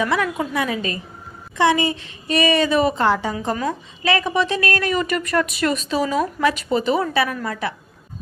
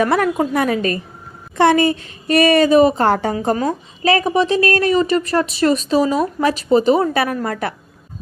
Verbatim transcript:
అని అనుకుంటున్నానండి. కానీ ఏదో ఒక ఆటంకమో లేకపోతే నేను యూట్యూబ్ షార్ట్స్ చూస్తూనో మర్చిపోతూ ఉంటానన్నమాట.